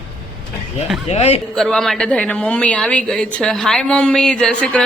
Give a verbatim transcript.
કરવા માટે થઈને મમ્મી આવી ગઈ છે. હાય મમ્મી, જય શ્રી કૃષ્ણ.